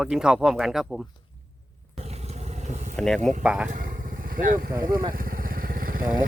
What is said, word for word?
มากินข้าวพร้อมกันครับผมแผนกมุกป่าเพิ่มมา